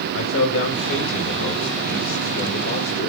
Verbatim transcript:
I fell down fainting amongst beasts when the monster